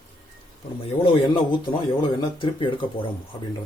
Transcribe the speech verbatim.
இப்போ நம்ம எவ்வளோ எண்ணெய் ஊற்றணும், எவ்வளோ எண்ணெய் திருப்பி எடுக்க போகிறோம் அப்படின்றது